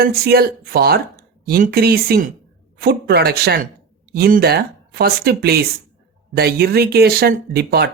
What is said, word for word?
essential for increasing food production in the first place. The irrigation department